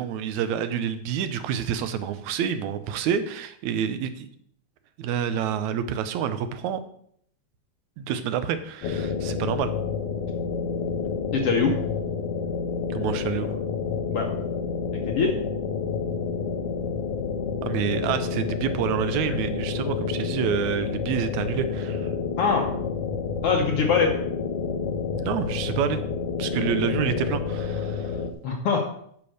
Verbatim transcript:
Ils avaient annulé le billet, du coup ils étaient censés me rembourser, ils m'ont remboursé, et et- la- la- l'opération elle reprend deux semaines après. C'est pas normal. Et t'es allé où? Comment je suis allé où? Bah, avec tes billets? Ah mais ah c'était des billets pour aller en Algérie, mais justement comme je t'ai dit, euh, les billets ils étaient annulés. Ah! Ah, du coup, t'y es pas allé. Non, je sais pas aller, parce que le- l'avion il était plein.